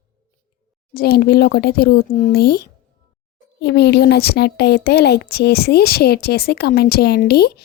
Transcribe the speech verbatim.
Giant wheel ఒకటే తిరుగుతుంది. ఈ వీడియో నచ్చినట్టయితే లైక్ చేసి షేర్ చేసి కామెంట్ చేయండి.